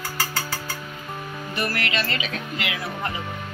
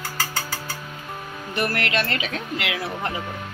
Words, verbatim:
দু মিনিট আমি এটাকে নেড়ে নেবো ভালো করে।